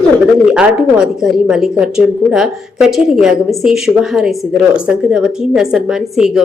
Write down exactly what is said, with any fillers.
ಸಂದರ್ಭದಲ್ಲಿ ಆರ್ಟಿಒ ಅಧಿಕಾರಿ ಮಲ್ಲಿಕಾರ್ಜುನ್ ಕೂಡ ಕಚೇರಿಗೆ ಆಗಮಿಸಿ ಶುಭ ಹಾರೈಸಿದರು. ಸಂಘದ ವತಿಯಿಂದ ಸನ್ಮಾನಿಸಿ